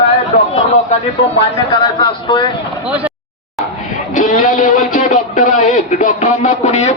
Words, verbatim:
Doctor लोकांनी तो मान्य करायचा असतोय. जिल्हा लेवलचे डॉक्टर आहेत, डॉक्टरांना कुणी